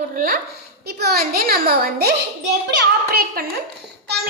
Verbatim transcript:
போடலாம். இப்போ வந்து நம்ம வந்து இது எப்படி ஆப்ரேட் பண்ணணும் காமி